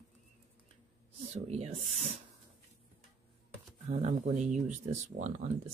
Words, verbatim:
So yes, and I'm going to use this one on this